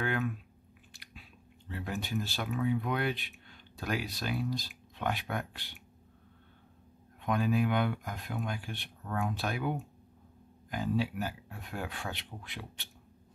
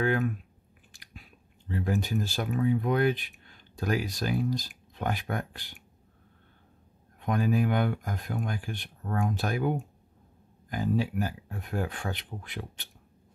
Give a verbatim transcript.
Reinventing the submarine voyage, deleted scenes, flashbacks, Finding Nemo, a filmmakers roundtable, and Knick Knack, a theatrical short.